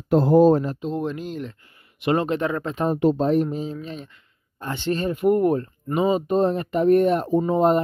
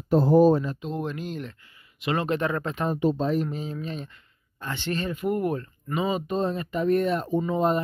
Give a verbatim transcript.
estos jóvenes, estos juveniles, son los que están representando tu país. Así es el fútbol. No todo en esta vida uno va a ganar.